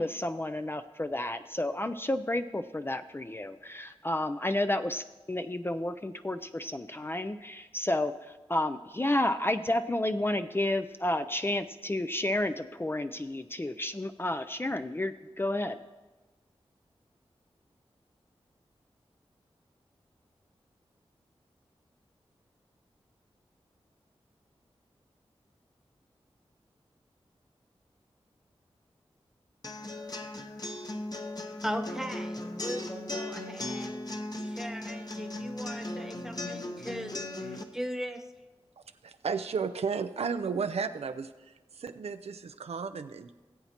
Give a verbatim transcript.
with someone enough for that. So I'm so grateful for that for you. Um, I know that was something that you've been working towards for some time. So um, yeah, I definitely want to give a chance to Sharon to pour into you too. Uh, Sharon, you're go ahead. Okay, we will go ahead. Sharon, did you want to say something to Judith? I sure can. I don't know what happened. I was sitting there just as calm and, and